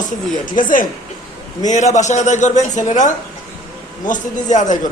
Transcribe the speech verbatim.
মসজিদে, ঠিক আছে? মেয়েরা বাসায় আদায় করবেন, ছেলেরা মসজিদে যে আদায় করবেন।